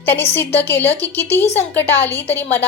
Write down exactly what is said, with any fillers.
त्यांनी सिद्ध केलं की कितीही संकट आली तरी मना